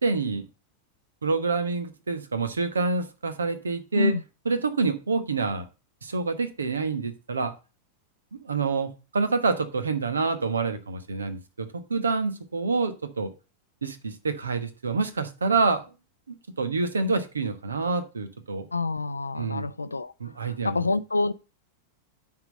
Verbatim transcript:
でにプログラミングですかもう習慣化されていて、うん、それ特に大きな支障ができていないんでしたら、あの他の方はちょっと変だなと思われるかもしれないんですけど、特段そこをちょっと意識して変える必要はもしかしたらちょっと優先度は低いのかなというちょっと、ああ、うん、なるほど。アイデアも。なんか本当